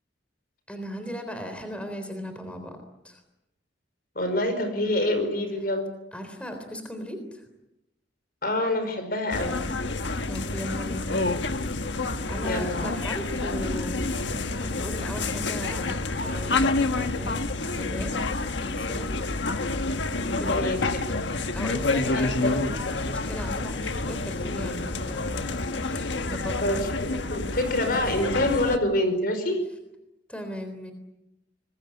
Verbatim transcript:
أنا عندي لعبة حلوة أوي عايزين نلعبها مع بعض. والله طب هي ايه؟ قوليلي يلا. عارفة أوتوبيس كومبليت؟ اه انا بحبها قوي. طب يلا بينا. امم أنا يلا. هختار حرف ونقول أول حاجة How many were in the box? ماشي. أول pas les حاجة originaux. كده عارفة افتكريني يعني ببساطة. ماشي. فكرة بقى انسان ولد وبنت، ماشي. تمام.